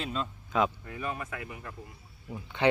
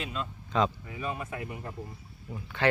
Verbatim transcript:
เนาะครับเลยลองมาใส่เบิ่งครับผมใคร